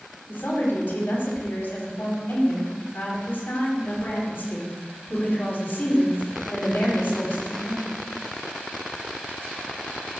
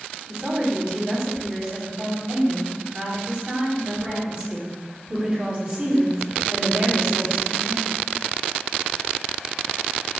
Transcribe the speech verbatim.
Consolidated two thus appears as the fourth engine, while the sky, the upper atmosphere, who controls the seasons, and the various sources of energy.